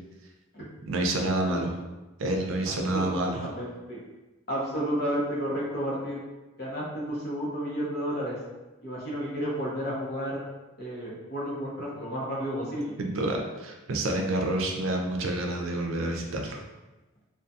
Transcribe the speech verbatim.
No hizo nada malo. Él no hizo nada malo. Absolutamente, absolutamente correcto, Martín. Ganaste tu segundo millón de dólares. Imagino que quieres volver a jugar eh, World of Warcraft lo más rápido posible. Sin duda, estar en Garrosh me da muchas ganas de volver a visitarlo.